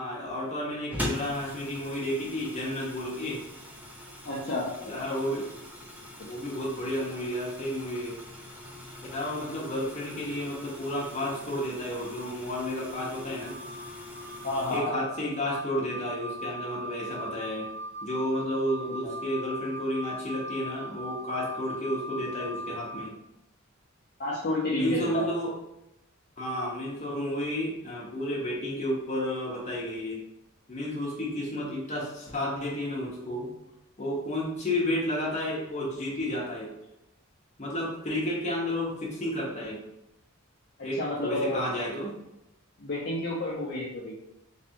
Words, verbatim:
और तो मैंने एक इमरान हाशमी की मूवी देखी थी जन्नत बोल के। अच्छा यार वो वो भी बहुत बढ़िया मूवी है। सही मूवी है यार। मतलब गर्लफ्रेंड के लिए मतलब पूरा कांच तोड़ देता है वो, जो मोबाइल का कांच होता है ना, एक हाथ से ही कांच तोड़ देता है उसके अंदर। मतलब ऐसा बताया है जो मतलब उसके गर्लफ्रेंड को रिंग अच्छी लगती है ना, वो कांच तोड़ के उसको देता है उसके हाथ में। कांच तोड़ के मीन्स मतलब हाँ मीन्स और मूवी पूरे बेटिंग के ऊपर बताई गई है। मीन्स उसकी किस्मत इतना साथ देती है ना उसको, वो कौन सी भी बेट लगाता है वो जीत ही जाता है। मतलब क्रिकेट के अंदर वो फिक्सिंग करता है। अच्छा मतलब वैसे कहा जाए तो बेटिंग के ऊपर मूवी है पूरी।